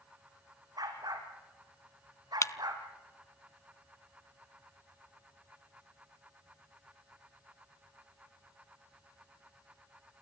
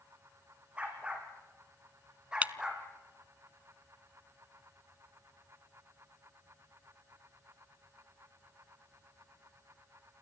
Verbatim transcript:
(no speech)